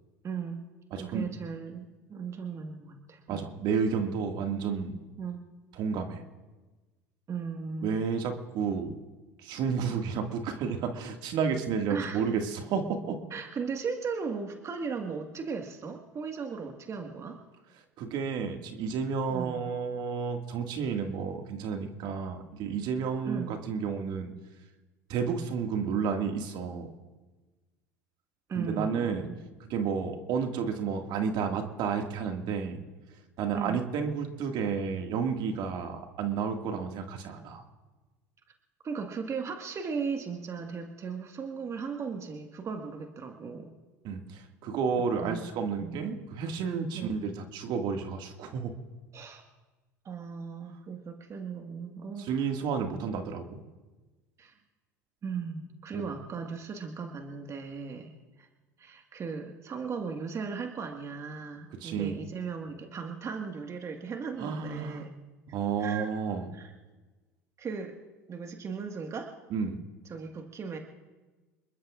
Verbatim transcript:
음. 맞아. 근 그게 제일 안전 면인 것 같아. 맞아. 내 의견도 완전 응. 동감해. 음. 왜 자꾸 중국이랑 북한이랑 친하게 지내려는지 모르겠어. 근데 실제로 뭐 북한이랑 뭐 어떻게 했어? 호의적으로 어떻게 한 거야? 그게 지금 응. 이재명 정치인은 뭐 괜찮으니까 이게 이재명 응. 같은 경우는 대북 송금 논란이 있어. 근데 응. 나는 그게 뭐 어느 쪽에서 뭐 아니다 맞다 이렇게 하는데 나는 응. 아니 땡 굴뚝에 연기가 안 나올 거라고 생각하지 않아. 그러니까 그게 확실히 진짜 대, 대북 송금을 한 건지 그걸 모르겠더라고. 음, 그거를 알 응. 수가 없는 게 그 핵심 응. 증인들이 다 죽어버리셔가지고 아, 그게 그렇게 되는 거구나. 어. 증인 소환을 못 한다더라고. 음. 그리고 음, 아까 뉴스 잠깐 봤는데 그 선거 뭐 유세를 할 거 아니야. 근데 그치. 이재명은 이렇게 방탄 유리를 이렇게 해놨는데 어, 그 누구지 김문수인가? 음, 저기 국힘에